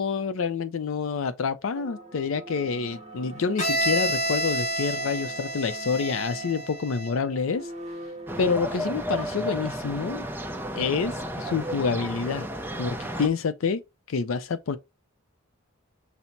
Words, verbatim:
realmente no atrapa. Te diría que ni, yo ni siquiera recuerdo de qué rayos trata la historia, así de poco memorable es. Pero lo que sí me pareció buenísimo es su jugabilidad. Porque piénsate que vas a poner